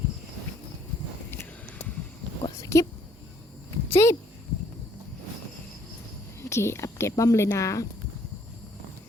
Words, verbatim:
กดสกิปจิ๊บโอเคอัปเกรดป้อมเลยนะ